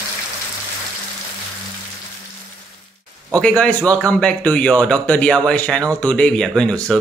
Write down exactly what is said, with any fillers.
Okay guys, welcome back to your Doctor D I Y channel. Today we are going to serve